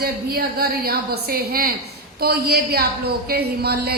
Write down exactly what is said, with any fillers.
जब भी अगर यहाँ बसे हैं तो ये भी आप लोगों के हिमालय